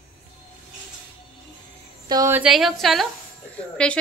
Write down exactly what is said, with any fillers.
তো যাই হোক, চলো ফ্রেশ